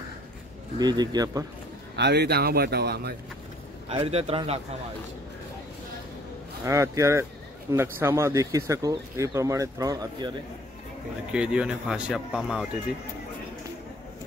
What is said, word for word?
બે જગ્યા પર આવી રીતે આમાં બતાવો આમાં આવી રીતે ત્રણ રાખવામાં આવી છે હા અત્યારે નકશામાં દેખી શકો એ પ્રમાણે ત્રણ અત્યારે કેદીઓને ફાંસી આપવામાં આવતી હતી